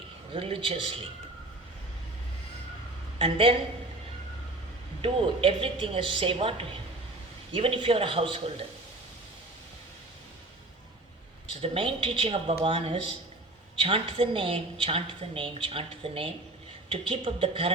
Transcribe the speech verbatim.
religiously. And then do everything as seva to him, even if you are a householder. So the main teaching of Bhagavan is chant the name, chant the name, chant the name, to keep up the current